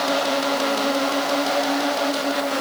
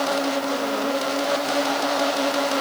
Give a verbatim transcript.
(no speech)